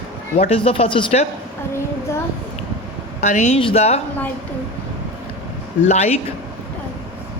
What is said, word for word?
What is the first step? Arrange the arrange the like like